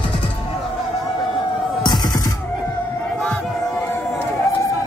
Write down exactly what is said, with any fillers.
(no speech)